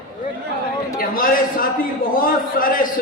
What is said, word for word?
कि हमारे साथी बहुत सारे